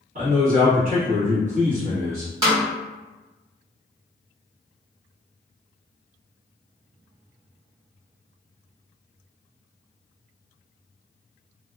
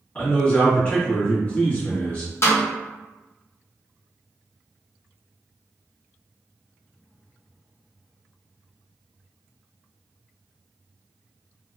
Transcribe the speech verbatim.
I know it's out of particular, if you please spin this.